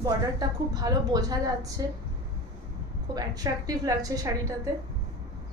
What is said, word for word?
বর্ডারটা খুব ভালো বোঝা যাচ্ছে, খুব অ্যাট্রাকটিভ লাগছে শাড়িটাতে।